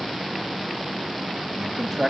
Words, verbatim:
Contract